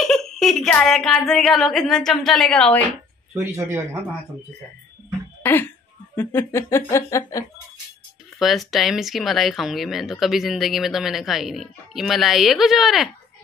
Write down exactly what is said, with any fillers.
क्या है, कहाँ से निकालो, इसमें चमचा लेकर आओ। छोटी छोटी वाली, हाँ हाँ चमचे से। फर्स्ट टाइम इसकी मलाई खाऊंगी मैं तो, कभी जिंदगी में तो मैंने खाई नहीं। ये मलाई है कुछ और है।